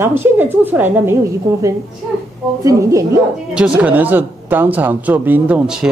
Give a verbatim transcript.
然后现在做出来呢没有一公分，是零点六，就是可能是当场做冰冻切。